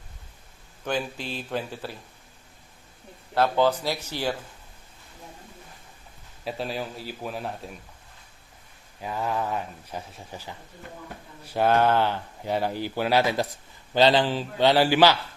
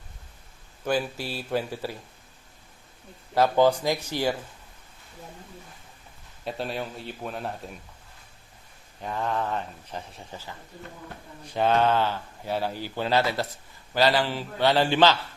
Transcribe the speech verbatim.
twenty twenty-three. Tapos next year, ito na yung iipunan natin. Yan. Siya, siya, siya, siya, siya. Siya. Yan ang iipunan natin. Tapos wala nang, wala nang lima.